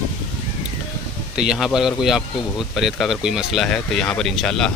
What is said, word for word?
तो यहाँ पर अगर कोई आपको भूत प्रेत का अगर कोई मसला है तो यहाँ पर इंशाल्लाह